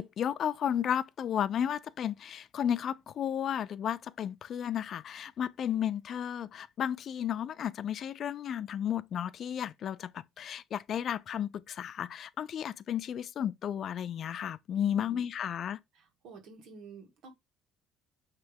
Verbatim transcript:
ยกเอาคนรอบตัวไม่ว่าจะเป็นคนในครอบครัวหรือว่าจะเป็นเพื่อนน่ะค่ะมาเป็นเมนทอร์บางทีเนาะมันอาจจะไม่ใช่เรื่องงานทั้งหมดเนาะที่อยากเราจะแบบอยากได้รับคำปรึกษาบางทีอาจจะเป็นชีวิตส่วนตัวอะไรอย่างเงี้ยค่ะมีบ้างไหมคะ โอ้โฮจริงๆต้อง